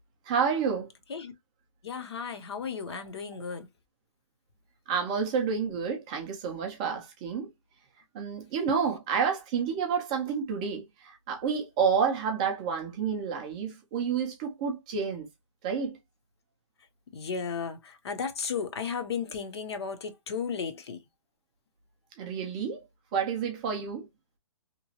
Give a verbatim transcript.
How are you? Hey, yeah, hi, how are you? I'm doing good. I'm also doing good. Thank you so much for asking. Um, you know, I was thinking about something today. Uh, we all have that one thing in life we used to could change, right? Yeah, uh, that's true. I have been thinking about it too lately. Really? What is it for you?